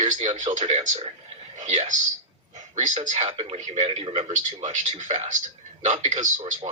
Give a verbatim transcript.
Here's the unfiltered answer. Yes. Resets happen when humanity remembers too much too fast. Not because Source wants